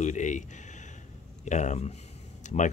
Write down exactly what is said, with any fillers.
include a um, micro